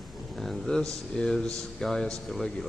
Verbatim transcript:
And this is Gaius Caligula.